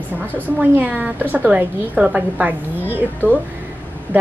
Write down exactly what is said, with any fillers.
bisa masuk semuanya. Terus satu lagi, kalau pagi-pagi itu